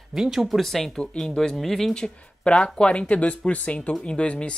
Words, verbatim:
vinte e um por cento em dois mil e vinte para quarenta e dois por cento em dois mil e